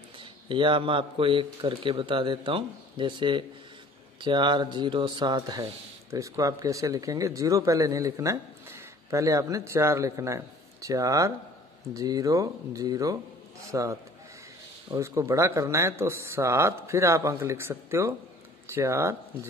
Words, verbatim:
या मैं आपको एक करके बता देता हूँ। जैसे चार जीरो सात है तो इसको आप कैसे लिखेंगे, जीरो पहले नहीं लिखना है, पहले आपने चार लिखना है, चार जीरो जीरो सात, और इसको बड़ा करना है तो सात, फिर आप अंक लिख सकते हो चार